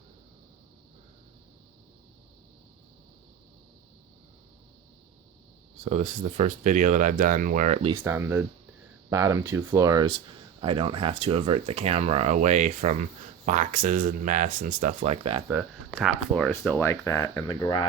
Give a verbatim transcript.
So this is the first video that I've done where, at least on the bottom two floors, I don't have to avert the camera away from boxes and mess and stuff like that. The top floor is still like that, and the garage